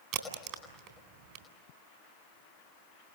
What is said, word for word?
(no speech)